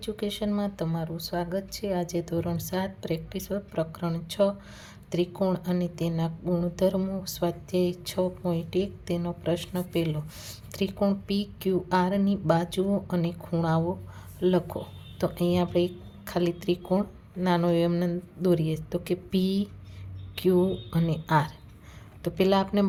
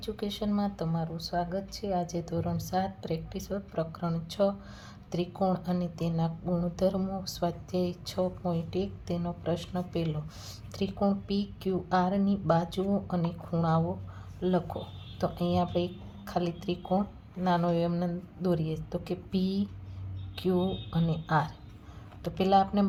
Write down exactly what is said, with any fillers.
એજ્યુકેશનમાં તમારું સ્વાગત છે। આજે ધોરણ સાત પ્રેક્ટિસ વર્ક પ્રકરણ છ ત્રિકોણ અને તેના ગુણધર્મો સ્વાધ્યાય છ પોઈન્ટ એક તેનો પ્રશ્ન પહેલો ત્રિકોણ પી ક્યુ આરની બાજુઓ અને ખૂણાઓ લખો। તો અહીંયા આપણે ખાલી ત્રિકોણ નાનો એમને દોરીએ તો કે પી ક્યુ અને આર। તો પહેલાં આપણે